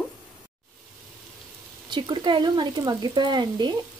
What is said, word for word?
చిక్కుడుకాయలు మనకి మగ్గిపోయాయండి.